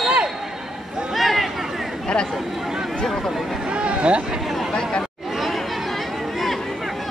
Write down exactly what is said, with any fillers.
Gracias. ¿Eh?